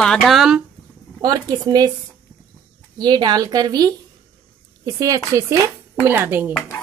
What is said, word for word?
बादाम और किशमिश ये डालकर भी इसे अच्छे से मिला देंगे।